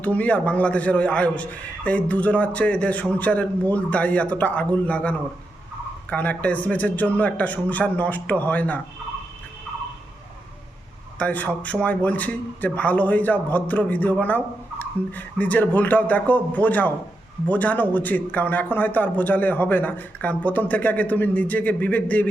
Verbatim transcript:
তুমি আর বাংলাদেশের ওই আয়ুষ, এই দুজন হচ্ছে এদের সংসারের মূল দায়ী এতটা আগুন লাগানোর। কারণ একটা এসএমএসের জন্য একটা সংসার নষ্ট হয় না। তাই সব সময় বলছি যে ভালো হয়ে যাও, ভদ্র ভিডিও বানাও, নিজের ভুলটাও দেখো, বোঝাও, বোঝানো উচিত। কারণ এখন হয়তো আর বোঝালে হবে না, কারণ প্রথম থেকে আগে তুমি নিজেকে বিবেক দিয়ে